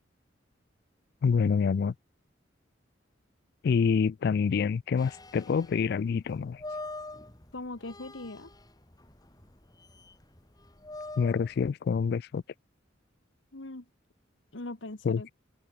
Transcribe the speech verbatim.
Bueno, mi amor. Y también, ¿qué más? Te puedo pedir algo más. ¿Cómo que sería? Me recibes con un besote. Mm, lo pensaré. Porque